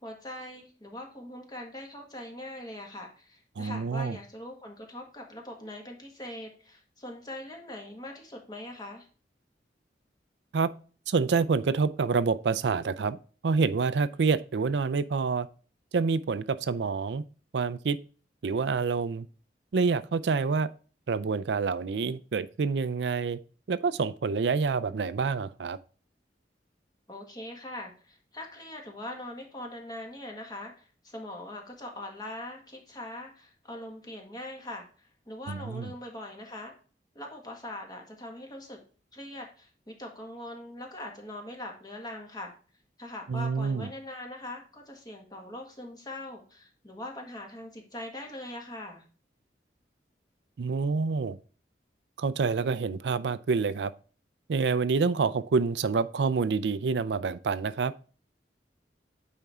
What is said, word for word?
หัวใจหรือว่าภูมิคุ้มกันได้เข้าใจง่ายเลยอะค่ะอ๋อ ถ้าหากว่าอยากจะรู้ผลกระทบกับระบบไหนเป็นพิเศษสนใจเรื่องไหนมากที่สุดไหมอะคะ ครับสนใจผลกระทบกับระบบประสาทนะครับเพราะเห็นว่าถ้าเครียดหรือว่านอนไม่พอจะมีผลกับสมองความคิดหรือว่าอารมณ์เลยอยากเข้าใจว่ากระบวนการเหล่านี้เกิดขึ้นยังไงแล้วก็ส่งผลระยะยาวแบบไหนบ้างอะครับโอเคค่ะ ถ้าเครียดหรือว่านอนไม่พอนานๆเนี่ยนะคะสมองอ่ะก็จะอ่อนล้าคิดช้าอารมณ์เปลี่ยนง่ายค่ะหรือว่าอ๋อหลงลืมบ่อยๆนะคะระบบประสาทอ่ะจะทำให้รู้สึกเครียดวิตกกังวลแล้วก็อาจจะนอนไม่หลับเรื้อรังค่ะถ้าหากอืว่าปล่อยไว้มนานๆนะคะก็จะเสี่ยงต่อโรคซึมเศร้าหรือว่าปัญหาทางจิตใจได้เลยอะค่ะ โอ้เข้าใจแล้วก็เห็นภาพมากขึ้นเลยครับยังไงวันนี้ต้องขอขอบคุณสำหรับข้อมูลดีๆที่นำมาแบ่งปันนะครับ